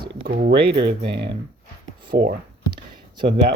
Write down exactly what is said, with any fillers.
greater than four. So that